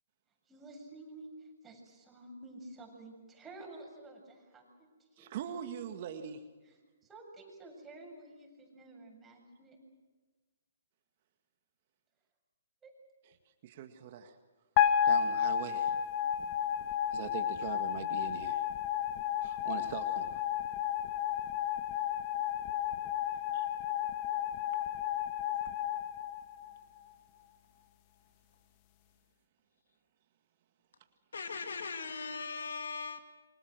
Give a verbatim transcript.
You listening to me? That song means something terrible is about to happen to you. Screw you, lady. Something so terrible you could never imagine it. You sure you saw that down the highway? Because I think the driver might be in here on a cell phone.